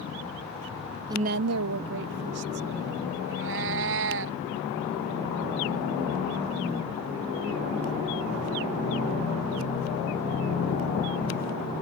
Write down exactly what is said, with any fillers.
And then there were great feasts.